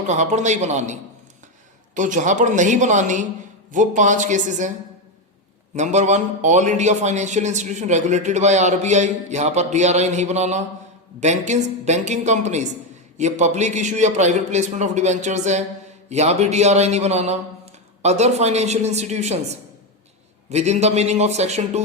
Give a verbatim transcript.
कहाँ पर नहीं बनानी, तो जहाँ पर नहीं बनानी वो पांच केसेस हैं। Number one, all India financial institution regulated by RBI, यहाँ पर डीआरआई नहीं बनाना। बैंकिंग बैंकिंग कंपनीज, ये पब्लिक इशू या प्राइवेट प्लेसमेंट ऑफ डिवेंचर्स है, यहाँ भी डीआरआई नहीं बनाना। Other financial institutions with in the meaning of section two